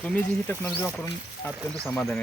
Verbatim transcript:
तुम्ही जी ही टेक्नॉलॉजी वापरून अत्यंत समाधानी आहे.